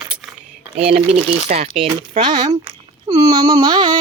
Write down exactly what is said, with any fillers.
Ayan ang binigay sa akin from Mama Mai.